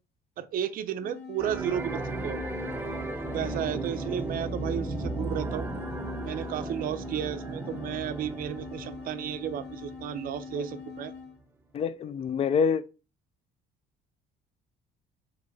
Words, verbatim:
और एक ही दिन में पूरा जीरो भी कर सकते हो, तो ऐसा है। तो इसलिए मैं तो भाई उसी से दूर रहता हूँ, मैंने काफ़ी लॉस किया है उसमें, तो मैं अभी मेरे में इतनी क्षमता नहीं है कि वापस उतना लॉस ले सकूँ मैं। मेरे